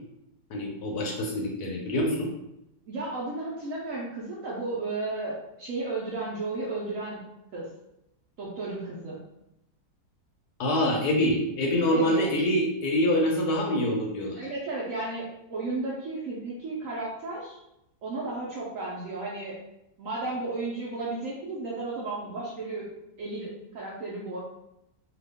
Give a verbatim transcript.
Hani o başkası dediklerini biliyor musun? Ya adını hatırlamıyorum kızın da bu e, şeyi öldüren, Joe'yu öldüren kız. Doktorun kızı. Aa, Abby. Abby normalde Evet. Ellie, Ellie'yi oynasa daha mı iyi olur diyorlar. Evet evet yani oyundaki fiziki karakter ona daha çok benziyor. Hani madem bu oyuncuyu bulabileceksiniz neden o zaman başka bir Ellie karakteri bu?